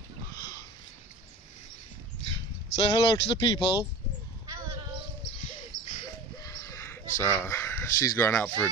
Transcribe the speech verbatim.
Say hello to the people. Hello. So she's going out for a